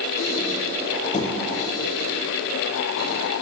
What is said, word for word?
(no speech)